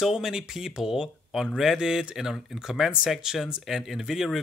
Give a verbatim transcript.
so many people on Reddit and on, in comment sections and in video reviews